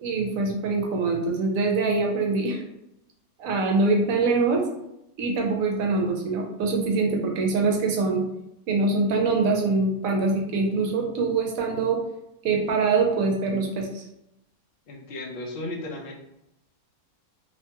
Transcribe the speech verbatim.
y fue súper incómodo. Entonces desde ahí aprendí a no ir tan lejos y tampoco ir tan hondo, sino lo suficiente, porque hay zonas que son, que no son tan hondas, son pandas y que incluso tú estando eh, parado puedes ver los peces. Entiendo, eso literalmente